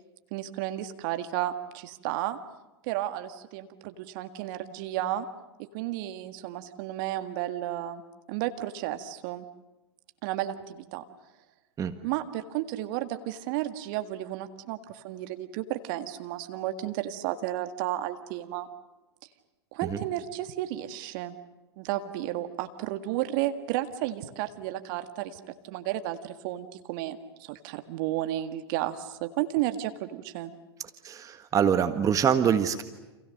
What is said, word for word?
finiscono in discarica, ci sta, però allo stesso tempo produce anche energia e quindi insomma secondo me è un bel, è un bel processo, è una bella attività. Mm. Ma per quanto riguarda questa energia volevo un attimo approfondire di più perché insomma sono molto interessata in realtà al tema. Quanta Mhm. energia si riesce davvero a produrre grazie agli scarti della carta rispetto magari ad altre fonti come, non so, il carbone, il gas? Quanta energia produce? Allora, bruciando gli sc-